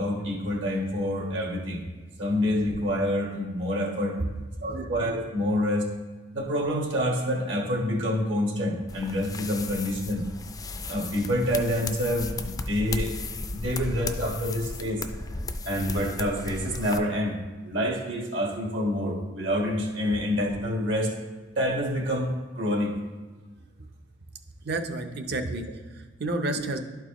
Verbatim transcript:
Not equal time for everything. Some days require more effort, some require more rest. The problem starts when effort becomes constant and rest becomes conditional. Uh, people tell themselves they they will rest after this phase, and but the phases never end. Life keeps asking for more. Without in- in- intentional rest, tiredness becomes chronic. That's right, exactly. You know, rest has